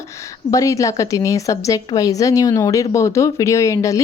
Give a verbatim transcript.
ಬರೀಲಾಕತ್ತೀನಿ. Subject wise ನೀವು ನೋಡಿರಬಹುದು video ಎಂಡಲ್ಲಿ.